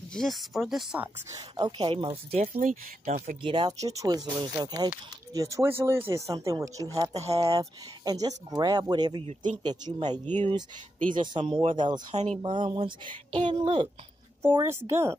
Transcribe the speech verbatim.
just for the socks. Okay, most definitely, don't forget out your Twizzlers, okay? Your Twizzlers is something what you have to have, and just grab whatever you think that you may use. These are some more of those honey bun ones. And look, Forrest Gump.